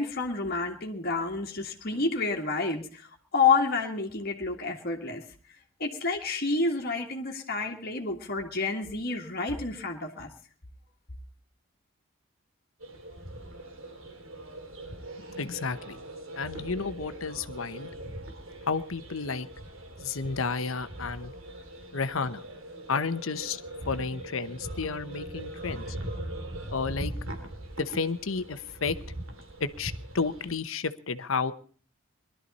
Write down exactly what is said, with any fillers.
from romantic gowns to streetwear vibes, all while making it look effortless. It's like she is writing the style playbook for Gen Z right in front of us. Exactly. And you know what is wild? How people like Zendaya and Rihanna aren't just following trends, they are making trends. Uh, like the Fenty effect, it sh- totally shifted how